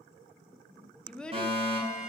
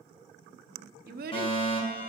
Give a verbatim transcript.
You ready?